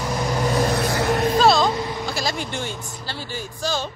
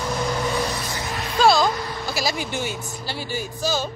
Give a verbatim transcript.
So, okay, let me do it. Let me do it. So,